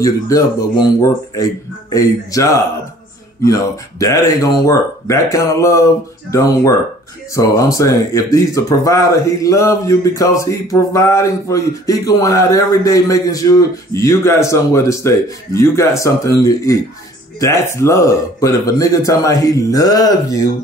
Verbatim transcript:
you to death, but won't work a a job. You know, that ain't gonna work. That kind of love don't work. So I'm saying, if he's a provider, he loves you because he providing for you. He going out every day making sure you got somewhere to stay. You got something to eat. That's love. But if a nigga talking about he love you,